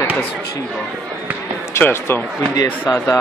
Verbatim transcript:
sul cibo. Certo. Quindi è stata